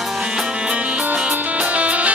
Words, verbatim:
(no speech)